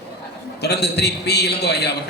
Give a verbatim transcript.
தொடர்ந்து திரு பி இளங்கோ ஐயா அவர்கள்